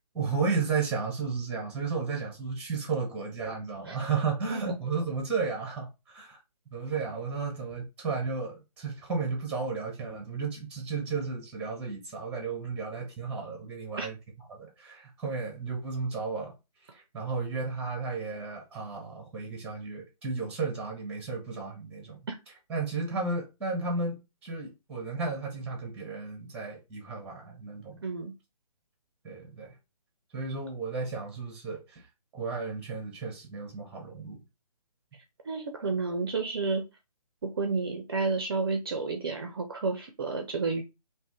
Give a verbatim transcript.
我我也是在想是不是这样，所以说我在想是不是去错了国家，你知道吗？我说怎么这样？怎么这样？我说怎么突然就这后面就不找我聊天了？怎么就只只就就是只聊这一次啊？我感觉我们聊的还挺好的，我跟你玩的挺好的，后面你就不怎么找我了。然后约他，他也啊、回一个消息，就有事儿找你，没事儿不找你那种。但其实他们，但他们就是我能看到他经常跟别人在一块玩儿，能懂？嗯，对对对，所以说我在想，是不是国外人圈子确实没有这么好融入？但是可能就是如果你待的稍微久一点，然后克服了这个语